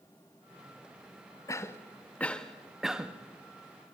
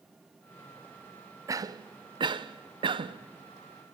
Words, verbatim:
(no speech)